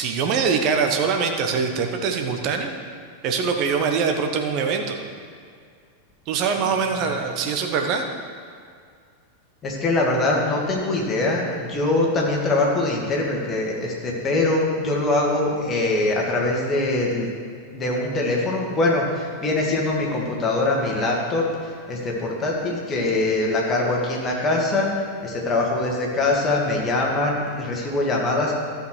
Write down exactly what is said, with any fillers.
Si yo me dedicara solamente a ser intérprete simultáneo, eso es lo que yo me haría de pronto en un evento. ¿Tú sabes más o menos si eso es verdad? Es que la verdad no tengo idea. Yo también trabajo de intérprete, este, pero yo lo hago eh, a través de, de un teléfono. Bueno, viene siendo mi computadora, mi laptop, este portátil, que la cargo aquí en la casa. Este, trabajo desde casa, me llaman y recibo llamadas